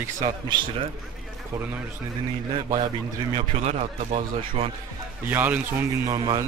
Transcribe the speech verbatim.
Eksi altmış lira. Koronavirüs nedeniyle bayağı bir indirim yapıyorlar. Hatta bazıları şu an yarın son gün normalde